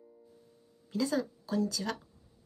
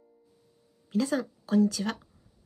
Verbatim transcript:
皆さんこんにちは。